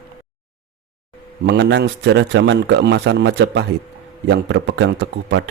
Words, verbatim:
Mengenang sejarah zaman keemasan Majapahit yang berpegang teguh pada